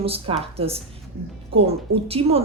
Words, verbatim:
Temos cartas com o Timon